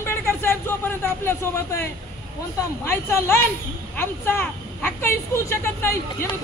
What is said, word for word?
आंबेडकर साहेब जोपर्यंत आपल्या सोबत आहे कोणता मायचा लहान आमचा हक्क हिसकू शकत नाही.